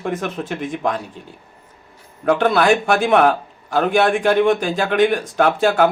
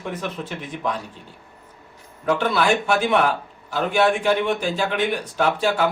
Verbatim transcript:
परिसर स्वच्छतेची पाहणी केली. डॉक्टर नाहिद फातिमा आरोग्य अधिकारी व त्यांच्याकडील स्टाफच्या काम